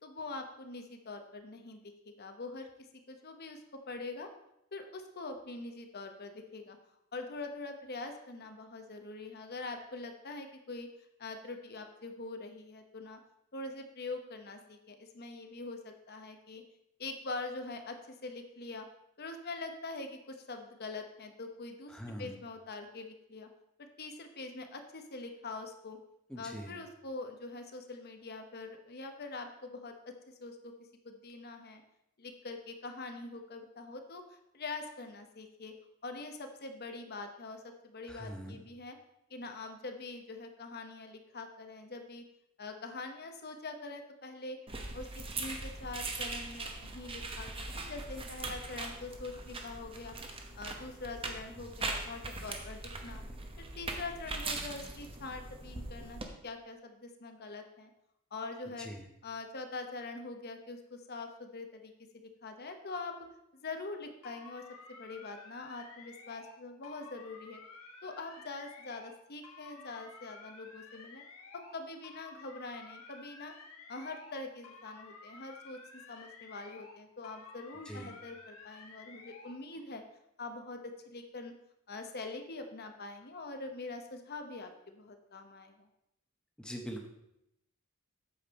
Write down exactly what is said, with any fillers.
तो वो आपको निजी तौर पर नहीं दिखेगा। वो हर किसी को जो भी उसको पढ़ेगा, फिर उसको अपनी निजी तौर पर दिखेगा और थोड़ा-थोड़ा प्रयास करना बहुत ज़रूरी है। अगर आपको लगता है कि कोई अ, त्रुटि आपसे हो रही है, तो ना थोड़े-से प्रयोग करना सीखें। इसमें ये भी हो सकता है कि एक बार जो है अच्छे से लिख लिया, फिर उसमें लगता है कि कुछ शब्द गलत हैं, तो कोई दूसरे पेज हाँ, में उतार के लिख लिया, फिर तीसरे पेज में अच्छे से लिखा उसको अ, जी। फिर उसको जो है सोशल मीडिया पर या फिर आपको बहुत अच्छे से उसको किसी को देना है, लिख कर के कहानी हो, कविता हो, तो प्रयास करना सीखिए। और ये सबसे बड़ी बात है और सबसे बड़ी बात हाँ, ये भी है कि ना आप जब भी जो है कहानियाँ लिखा करें, जब भी अ, कहानियाँ सोचा करें तो पहले उसके तीन से चार चरण में ही लिखा करें। जैसे पहला चरण तो सोचने का हो गया, अ, दूसरा चरण हो गया मोटे तौर पर लिखना, फिर तीसरा चरण हो गया उसकी छाँट-बीन करना कि क्या-क्या शब्द इसमें गलत हैं और जो है जी। अ, चौथा चरण हो गया कि उसको साफ-सुथरे तरीके से लिखा जाए, तो आप ज़रूर लिख पाएँगे और सबसे बड़ी बात ना आत्मविश्वास तो बहुत ज़रूरी है। तो आप ज़्यादा से ज़्यादा सीखें, ज़्यादा से ज़्यादा लोगों से मिलें और कभी भी ना घबराएँ नहीं, कभी ना अ, हर तरह के इंसान होते हैं, हर सोच से समझने वाले होते हैं, तो आप ज़रूर जी। बेहतर कर पाएँगे और मुझे उम्मीद है आप बहुत अच्छी लेखन अ, शैली भी अपना पाएँगे और मेरा सुझाव भी आपके बहुत काम आएगा। जी, बिल्कुल।